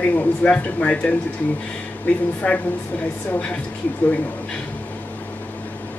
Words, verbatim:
What was left of my identity, leaving fragments that I still have to keep going on.